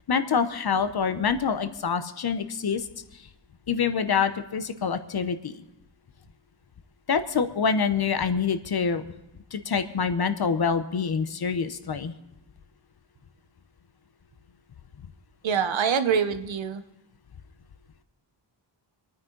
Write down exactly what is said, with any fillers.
Mental health or mental exhaustion exists even without the physical activity. That's when I knew I needed to to take my mental well-being seriously. Yeah, I agree with you.